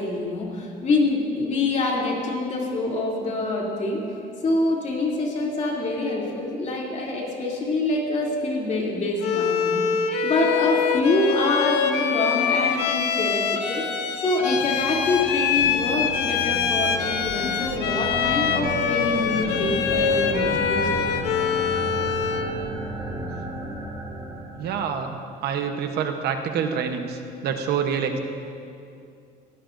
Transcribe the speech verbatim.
you know we we are getting the flow of the thing. So training sessions are very helpful, like uh, especially like a skill ba- based one, you know but a few are too long and can theoretical. So interactive training works better for everyone. So what kind of training do you prefer in education? Yeah, I prefer practical trainings that show real